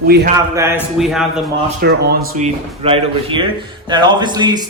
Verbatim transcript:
We have, guys, we have the master ensuite right over here that obviously